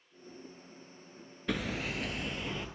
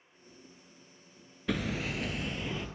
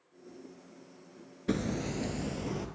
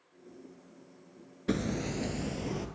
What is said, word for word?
(no speech)